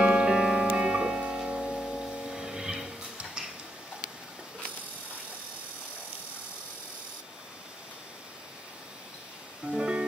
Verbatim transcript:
(no speech)